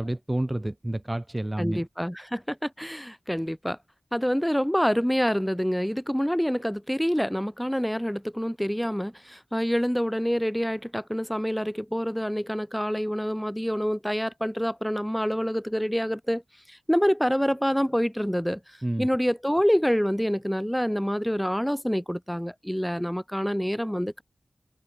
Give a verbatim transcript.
அப்படியே தோன்றுது இந்த காட்சி எல்லாமே. கண்டிப்பா. கண்டிப்பா. அது வந்து ரொம்ப அருமையா இருந்ததுங்க. இதுக்கு முன்னாடி எனக்கு அது தெரியல. நமக்கான நேரம் எடுத்துக்கணும்னு தெரியாம, அ எழுந்த உடனே ரெடி ஆயிட்டு டக்குன்னு சமையல் அறைக்கு போறது, அன்னைக்கான காலை உணவு, மதிய உணவும் தயார் பண்றது, அப்புறம் நம்ம அலுவலகத்துக்கு ரெடி ஆகுறது, இந்த மாரி பரபரப்பா தான் போயிட்டுருந்தது. ம். என்னுடைய தோழிகள் வந்து எனக்கு நல்ல இந்த மாதிரி ஒரு ஆலோசனை குடுத்தாங்க. இல்ல நமக்கான நேரம் வந்து